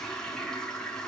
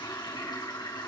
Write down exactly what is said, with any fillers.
(no speech)